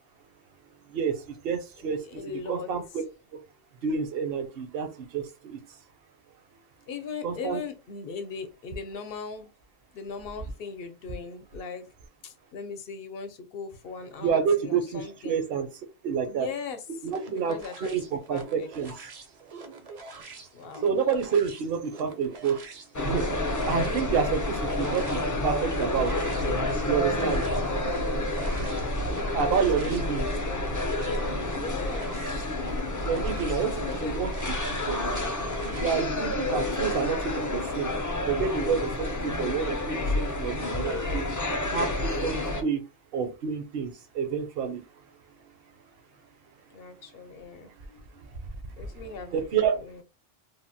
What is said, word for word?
Yes, you get stressed easily. A lot. Constant pressure drains energy. That is just it. Even Constant. even in the in the normal the normal thing you're doing, like let me say you want to go for an You are going to outing or go through something. stress and something like that. Yes, Nothing now because you're trying screams to be for perfection. perfect. So Wow. nobody saying you should not be perfect, but I think there are some things you should not be perfect about. You understand? About your living, your living. I want to say what you are living as things are not even the same. But then you want the same people, you want to do the same thing, have different way of doing things eventually. Actually, totally have The a fear point.